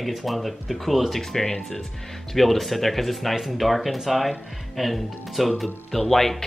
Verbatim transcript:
I think it's one of the, the coolest experiences to be able to sit there because it's nice and dark inside, and so the, the light